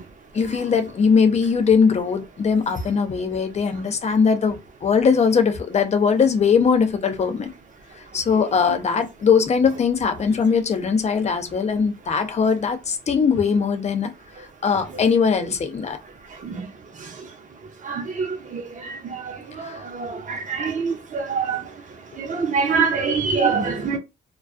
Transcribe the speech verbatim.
You feel that you maybe you didn't grow them up in a way where they understand that the world is also diff- that the world is way more difficult for women. So uh, that those kind of things happen from your children's side as well, and that hurt, that sting way more than uh, anyone else saying that. Absolutely. And uh, you know, uh, at times, uh, you know, men are very uh, judgmental.